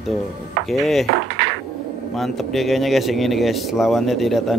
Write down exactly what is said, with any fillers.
Tuh, oke. Mantep dia kayaknya guys yang ini guys. Lawannya tidak tahan